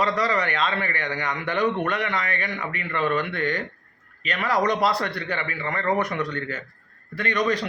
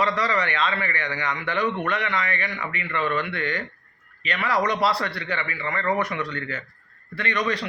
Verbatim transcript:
அவரை தவிர வேறு யாருமே கிடையாதுங்க. அந்த அளவுக்கு உலக நாயகன் அப்படின்றவர் வந்து என் மேலே அவ்வளோ பாசம் வச்சிருக்காரு அப்படின்ற மாதிரி ரோபோ சங்கர் சொல்லியிருக்காரு. இத்தனைக்கு ரோபோ